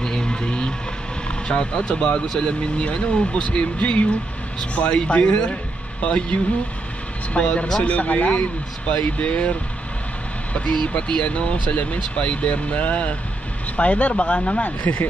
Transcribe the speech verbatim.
ni M J. Shoutout sa bago salamin ni ano, Boss M J. Spider. Ayun. Spider lang, salamin. Spider. Pati pati ano, salamin spider na. Spider baka naman.